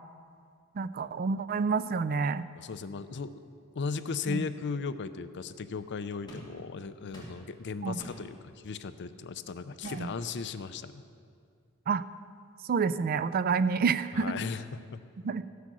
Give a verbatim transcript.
なんか思いますよね。そうですね、まあ、そ同じく製薬業界というか、そういった業界においても厳罰化というか厳しくなってるっていうのはちょっとなんか聞けて安心しました。あ、そうですね、お互いに。はい